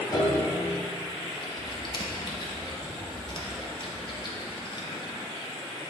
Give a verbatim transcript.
(no speech)